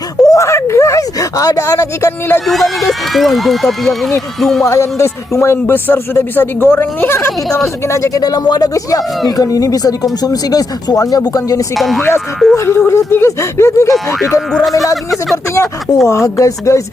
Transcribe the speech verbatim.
Wah guys, ada anak ikan nila juga nih guys. Wah guys, tapi yang ini lumayan guys, lumayan besar, sudah bisa digoreng nih. Kita masukin aja ke dalam wadah guys ya. Ikan ini bisa dikonsumsi guys, soalnya bukan jenis ikan hias. Waduh, lihat nih guys, lihat nih guys, ikan gurame lagi nih sepertinya. Wah guys guys,